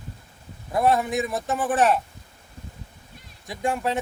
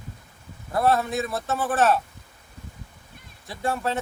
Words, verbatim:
ప్రవాహం నీరు మొత్తము కూడా చెక్ డ్యామ్ పైన